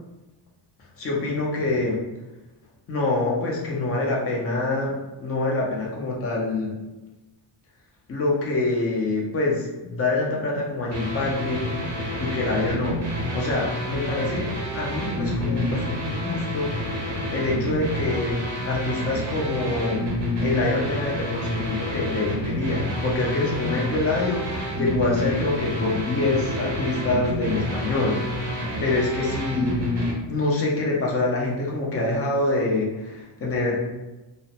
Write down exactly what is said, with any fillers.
Sí opino que no, pues que no vale la pena, no vale la pena como tal lo que, pues, darle tanta plata como al impacto literario, ¿no? O sea, me parece a mí, pues, como bastante injusto el hecho de que artistas como Eladio no tengan el reconocimiento que debería, porque en su momento Eladio llegó a ser creo que con diez artistas del español, pero es que sí, no sé qué le pasó a la gente como que ha dejado de tener